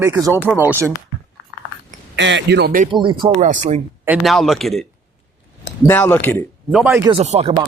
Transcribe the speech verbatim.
make his own promotion, and, you know, Maple Leaf Pro Wrestling, and now look at it. Now look at it. Nobody gives a fuck about